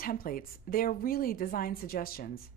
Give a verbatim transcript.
templates, they're really design suggestions.